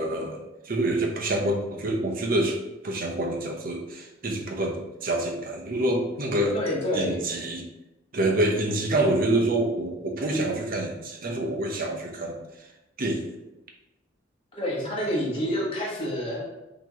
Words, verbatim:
呃，就是有些不相关，我觉得我觉得是不相关的角色一直不断加进来，就是说那个影集，对对，影集让我觉得说我我不会想要去看影集，但是我会想要去看电影。对，他那个影集就开始